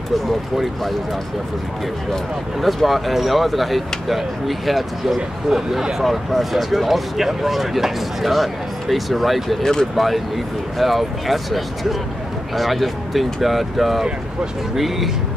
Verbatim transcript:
Put more pony fighters out there from the get-go. And that's why, and the only thing I hate that we had to go to court. We had to file a class action lawsuit to get this done. It's a right that everybody needs to have access to. And I just think that uh, we